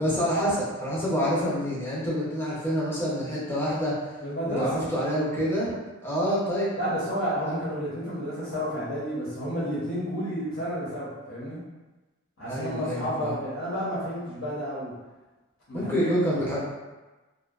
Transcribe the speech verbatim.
بس على حسب على حسب هو عارفها منين، يعني انتوا الاتنين عارفينها مثلا من حته واحده وعرفتوا عليها وكده. اه طيب. لا بس هو هم كانوا الاثنين في المدرسه سوا في اعدادي، بس هم الاثنين جولي سنه بسبب، فاهمني؟ عشان هم اصحاب. انا بقى ما فهمتش بقى ده، او ممكن يكون كان بيحب